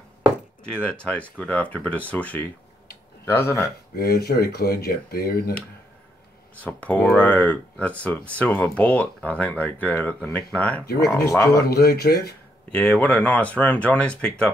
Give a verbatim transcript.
Gee, that tastes good after a bit of sushi, doesn't it? Yeah, it's very clean Jap beer, isn't it? Sapporo, yeah. That's a silver bullet, I think they gave it the nickname. Do you reckon oh, this joint will do, Trev? Yeah, what a nice room Johnny's picked up.